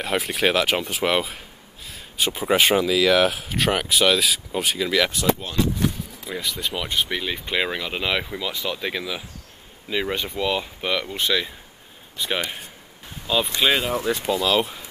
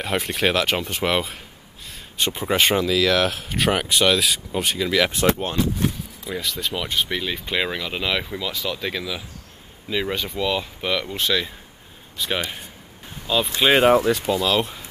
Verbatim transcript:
hopefully clear that jump as well. Sort of progress around the uh, track. So this is obviously going to be episode one. I guess this might just be leaf clearing, I don't know. We might start digging the new reservoir, but we'll see. Let's go. I've cleared out this pommel